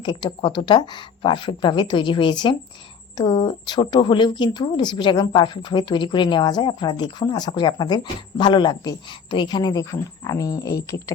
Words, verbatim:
কেকটা কতটা পারফেক্টভাবে তৈরি হয়েছে। তো ছোট হলেও কিন্তু রেসিপিটা একদম পারফেক্টভাবে তৈরি করে নেওয়া যায়। আপনারা দেখুন, আশা করি আপনাদের ভালো লাগবে। তো এখানে দেখুন আমি এই কেকটা